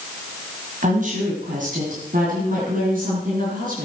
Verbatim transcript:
I'm sure requested that you might learn something of husbandry.